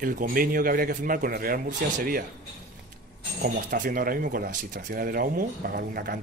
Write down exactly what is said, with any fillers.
el convenio que habría que firmar con el Real Murcia sería, como está haciendo ahora mismo con las extracciones de la Humo, pagar una cantidad